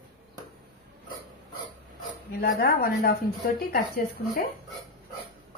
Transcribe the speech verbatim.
ఇలాగా one and half inch తోటి cut చేసుకుంటే